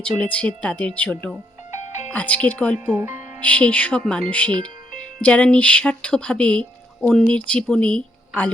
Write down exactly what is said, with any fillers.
চলেছে তাদের জন্য। আজকের গল্প সেই সব মানুষের যারা নিঃস্বার্থভাবে অন্যের জীবনে আলো